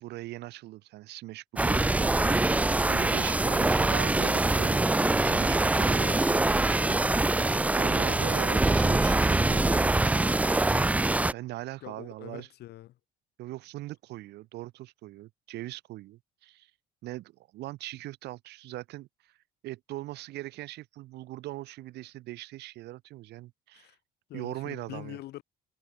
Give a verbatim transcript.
Buraya yeni açıldı bir tane Smash Bros. Ben ne alaka ya abi Allah aşkına. Evet yok, yok fındık koyuyor, Doritos koyuyor, ceviz koyuyor. Ne lan çiğ köfte alt üstü zaten etli olması gereken şey full bulgurdan oluşuyor, bir de işte değişik değişik şeyler atıyoruz yani. Ya yormayın adamı. Bin yıldır